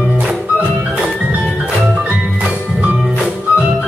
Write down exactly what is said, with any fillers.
(no speech)